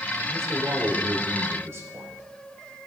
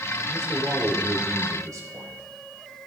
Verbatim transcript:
Mister Waddle intervened at this point.